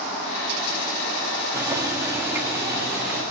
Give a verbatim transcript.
(no speech)